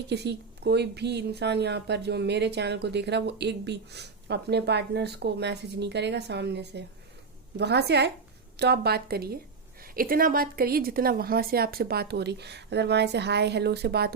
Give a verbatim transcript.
किसी कोई भी इंसान यहाँ पर जो मेरे चैनल को देख रहा है वो एक भी अपने पार्टनर्स को मैसेज नहीं करेगा सामने से। वहां से आए तो आप बात करिए, इतना बात करिए जितना वहां से आपसे बात हो रही। अगर वहां से हाय हेलो से बात